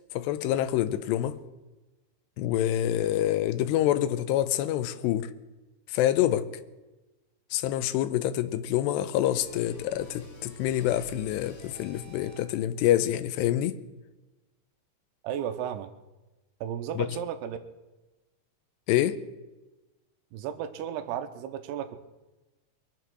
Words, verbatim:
فقررت ان انا اخد الدبلومه. والدبلومه برضو كانت هتقعد سنه وشهور، فيا دوبك سنه وشهور بتاعت الدبلومه خلاص ت- ت- تتملي بقى في ال في ال بتاعت الامتياز، يعني فاهمني. ايوه فاهمك. طب ومظبط بس شغلك ولا ايه؟ ايه. مظبط شغلك وعارف تظبط شغلك؟